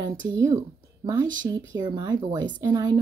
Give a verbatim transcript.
unto you. My sheep hear my voice, and I know